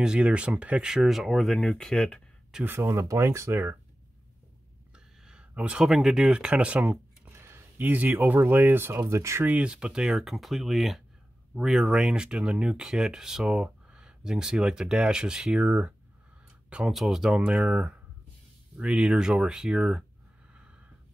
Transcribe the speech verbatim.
use either some pictures or the new kit to fill in the blanks there. I was hoping to do kind of some easy overlays of the trees, but they are completely rearranged in the new kit. So as you can see, like the dash is here, console is down there, radiator's over here.